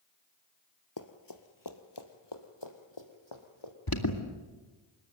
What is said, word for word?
(no speech)